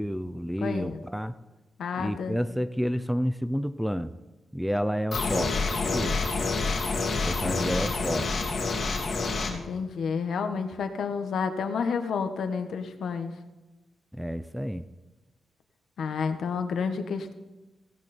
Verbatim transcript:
o Leon, Conheço. pá. Ah, E tá. pensa que eles são em segundo plano. E ela é o foco. É isso. O personagem dela é o foco. Entendi. É, realmente vai causar até uma revolta, né, entre os fãs. É isso aí. Ah, então a grande questão